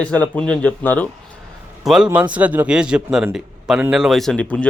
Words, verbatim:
గల పుంజు అని చెప్తున్నారు. ట్వెల్వ్ మంత్స్గా దీని ఒక ఏజ్ చెప్తున్నారండి, పన్నెండు నెలల వయసు అండి పుంజ